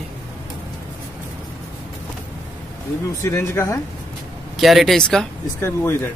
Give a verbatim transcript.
ये भी उसी रेंज का है। क्या रेट है इसका? इसका भी वही रेट